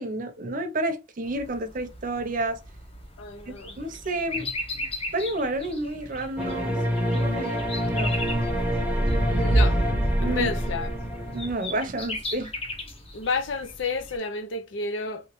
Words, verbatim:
no, no me para de escribir, contestar historias. Ay, eh, no. No sé, varios varones muy randoms. No, red flag. No, váyanse. Váyanse, solamente quiero